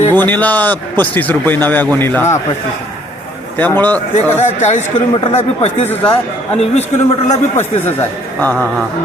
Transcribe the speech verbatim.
गोणीला पस्तीस रुपये नव्या गोणीला. हा पस्तीस. त्यामुळं ते कसं चाळीस किलोमीटरला बी पस्तीसच आहे आणि वीस किलोमीटरला बी पस्तीसच आहे. हां हां हां.